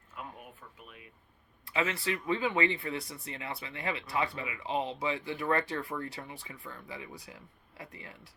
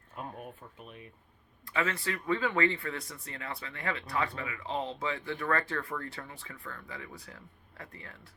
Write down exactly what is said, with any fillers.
I'm all for Blade. I've been super, we've been waiting for this since the announcement. They haven't talked mm-hmm. about it at all, but the director for Eternals confirmed that it was him at the end.